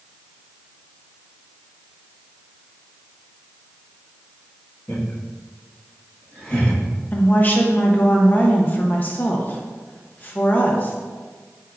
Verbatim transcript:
And why shouldn't I go on writing for myself? For us?